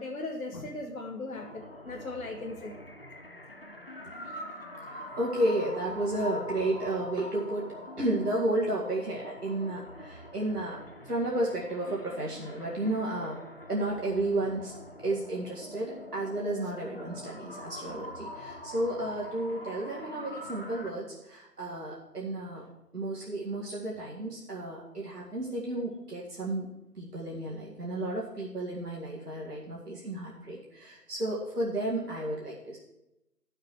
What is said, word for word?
Whatever is destined is bound to happen. That's all I can say. Okay, that was a great uh, way to put the whole topic here in uh, in uh, from the perspective of a professional. But you know, uh, not everyone is interested, as well as not everyone studies astrology. So uh, to tell them in a very simple words, uh, in uh, mostly most of the times, uh, it happens that you get some people in your life, and a lot of people in my life are right now facing heartbreak. So for them, I would like to